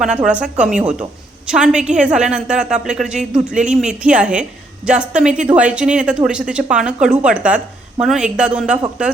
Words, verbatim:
पणा थोडासा कमी होतो. छानपैकी हे झाल्यानंतर आता आपल्याकडे जी धुतलेली मेथी आहे, जास्त मेथी धुवायची नाही, तर थोडेसे त्याचे पानं कडू पडतात, म्हणून एकदा दोनदा फक्त